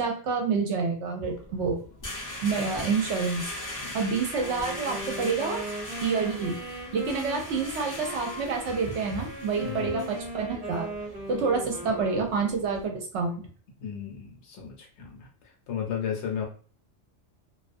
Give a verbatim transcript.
आपका मिल जाएगा वो नया इंश्योरेंस। और बीस हज़ार तो आपको पड़ेगा ईयरली, लेकिन अगर आप तीन साल का साथ में पैसा देते हैं ना, वही पड़ेगा पचपन हज़ार, तो थोड़ा सस्ता पड़ेगा, पाँच हज़ार का डिस्काउंट। समझ गया मैं। तो मतलब जैसे मैं